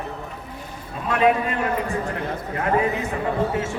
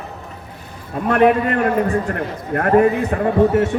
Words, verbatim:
అమ్మ లేనిదే మనం నివసించలేము. యాదేవి సర్వభూతేషు